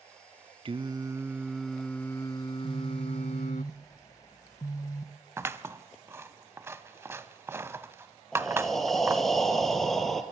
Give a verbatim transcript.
Do.